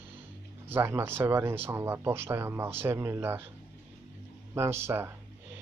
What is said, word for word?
Zəhmətsevər insanlar boş dayanmağı sevmirlər. Mən isə